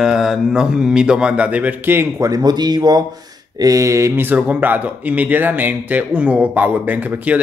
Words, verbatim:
eh, non mi domandate perché, in quale motivo, e mi sono comprato immediatamente un nuovo power bank, perché io